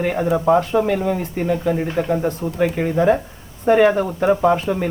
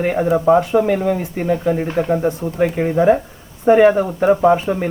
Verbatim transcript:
ಅದರ ಪಾರ್ಶ್ವ ಮೇಲ್ಮೈ ವಿಸ್ತೀರ್ಣ ಕಂಡುಹಿಡಿತಕ್ಕಂಥ ಸೂತ್ರ ಕೇಳಿದ್ದಾರೆ. ಸರಿಯಾದ ಉತ್ತರ ಪಾರ್ಶ್ವ ಮೇಲ್ಮೈ